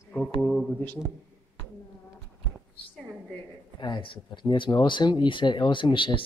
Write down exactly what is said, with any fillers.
Колко годишни? На шестнадесет. Ай, супер. Ние сме осем и осем и шест.